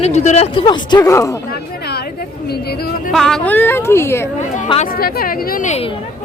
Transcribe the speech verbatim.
জুতো রাখতে পাঁচ টাকা পাগল নাকি? পাঁচ টাকা একজনে।